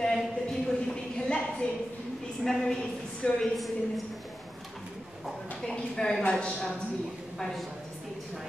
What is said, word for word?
The, the people who've been collecting these memories, these stories within this project. Thank you very much um, to be invited to speak tonight.